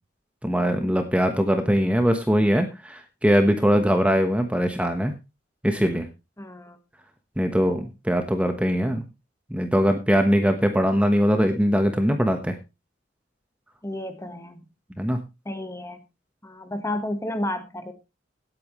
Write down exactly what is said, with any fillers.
तुम्हारे मतलब प्यार तो करते ही हैं, बस वही है कि अभी थोड़ा घबराए हुए हैं, परेशान है इसीलिए। हाँ। नहीं तो प्यार तो करते ही हैं। नहीं तो अगर प्यार नहीं करते, पढ़ाना नहीं होता तो इतनी आगे थोड़ी ना पढ़ाते। ये तो है। है ना। सही है। हाँ, बस आप उनसे ना बात कर लो।